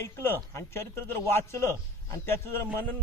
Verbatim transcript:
ऐकलं आणि चरित्र जर वाचलं आणि त्याचं जर मनन